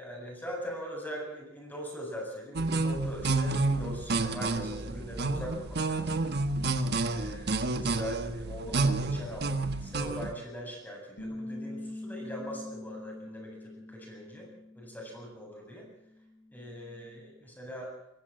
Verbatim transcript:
Yani zaten o özellik Windows özelliği. Windows ürünlerine uzak tutmak. Aynı şeyden şikayet ediyordu. Bu dediğim hususu da Elon Musk'ı bu arada gündeme getirdik kaç ay önce. Böyle saçmalık mı olur diye. Ee, mesela